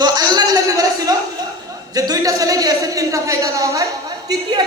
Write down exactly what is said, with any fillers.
তো আল্লাহর নবী বলেছিল যে দুইটা চলে গিয়েছে, তিনটা ফায়দা দেওয়া হয়, তৃতীয়